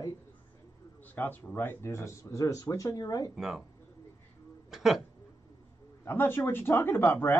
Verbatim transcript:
Right. Scott's right. There's a. Is there a switch on your right? No. I'm not sure what you're talking about, Brad.